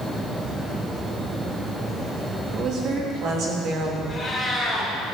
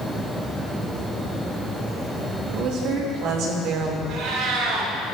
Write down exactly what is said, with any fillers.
It was very pleasant there.